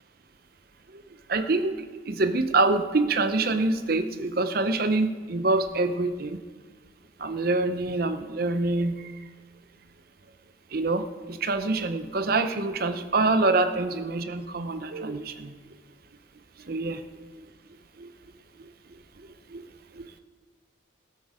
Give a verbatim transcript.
I think it's a bit. I would pick transitioning state because transitioning involves everything. I'm learning. I'm learning. You know, it's transitioning because I feel trans. All other things you mentioned come under transition. So yeah.